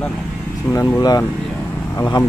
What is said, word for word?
sembilan bulan. Iya. Alhamdulillah.